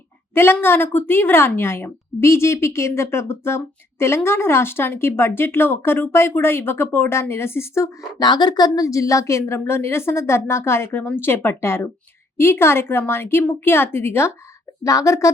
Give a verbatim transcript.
తెలంగాణకు తీవ్ర అన్యాయం. బీజేపీ కేంద్ర ప్రభుత్వం తెలంగాణ రాష్ట్రానికి బడ్జెట్లో ఒక్క రూపాయి కూడా ఇవ్వకపోవడాన్ని నిరసిస్తూ నాగర్ కర్నూల్ జిల్లా కేంద్రంలో నిరసన ధర్నా కార్యక్రమం చేపట్టారు. ఈ కార్యక్రమానికి ముఖ్య అతిథిగా నాగర్